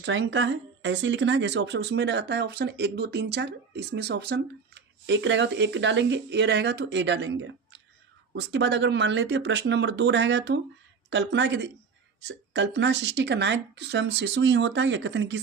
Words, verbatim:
String का है, ऐसे ही लिखना है जैसे ऑप्शन उसमें रहता है ऑप्शन एक दो तीन चार, इसमें से ऑप्शन एक रहेगा तो एक डालेंगे, ए रहेगा तो ए डालेंगे। उसके बाद अगर मान लेते हैं प्रश्न नंबर दो रहेगा तो कल्पना के कल्पना सृष्टि का नायक स्वयं शिशु ही होता है या कथन की